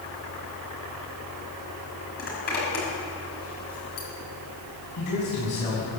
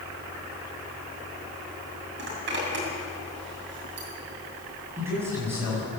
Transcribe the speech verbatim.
Who gives himself